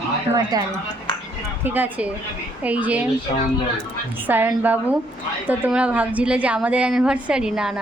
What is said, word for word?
Mutton. ঠিক আছে, এই যে সায়ন বাবু। তো তোমরা ভাবছিলে যে আমাদের অ্যানিভার্সারি, না না